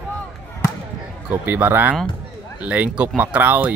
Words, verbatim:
copy barang lên cục mặc rau